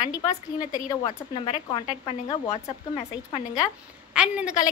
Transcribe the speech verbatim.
கண்டிப்பாக ஸ்க்ரீனில் தெரிகிற வாட்ஸ்அப் நம்பரை காண்டாக்ட் பண்ணுங்கள், வாட்ஸ்அப்புக்கு மெசேஜ் பண்ணுங்கள். அண்ட் இந்த கலெக்ஷன்